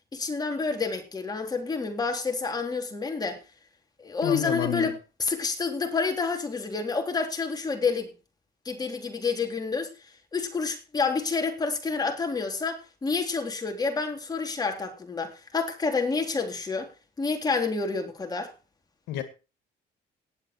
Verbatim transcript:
İçimden böyle demek geliyor. Anlatabiliyor muyum? Bağışlarıysa anlıyorsun beni de. O yüzden Anlıyorum hani böyle anlıyorum. sıkıştığında parayı daha çok üzülüyorum. Ya o kadar çalışıyor deli deli gibi gece gündüz. Üç kuruş yani bir çeyrek parası kenara atamıyorsa niye çalışıyor diye ben soru işareti aklımda. Hakikaten niye çalışıyor? Niye kendini yoruyor bu kadar?